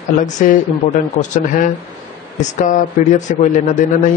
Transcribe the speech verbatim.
अलग से important question है, इसका पीडीएफ से कोई लेना देना नहीं।